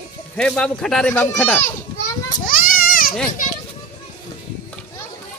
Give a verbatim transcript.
हे बाबू खटा रे बाबू खटा।